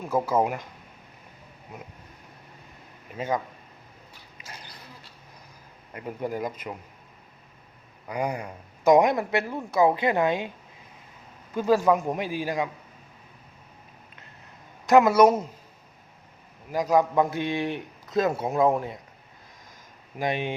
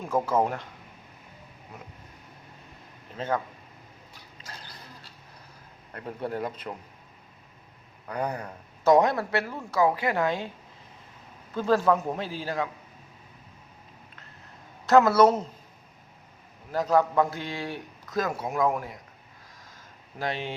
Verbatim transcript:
รุ่นเก่าๆนะเห็นไหมครับให้เพื่อนๆได้รับชมอ่าต่อให้มันเป็นรุ่นเก่าแค่ไหนเพื่อนๆฟังผมให้ดีนะครับถ้ามันลงนะครับบางทีเครื่องของเราเนี่ยใน